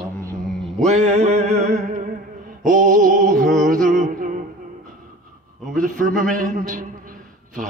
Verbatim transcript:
Somewhere over the over the firmament.